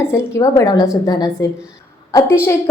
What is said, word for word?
नसेल किंवा बनवला सुद्धा नसेल. अतिशय